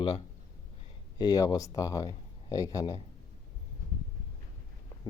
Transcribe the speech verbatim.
এই অবস্থা হয় এইখানে।